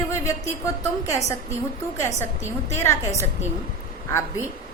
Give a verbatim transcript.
हुए व्यक्ति को तुम कह सकती हूँ, तू कह सकती हूँ, तेरा कह सकती हूँ। आप भी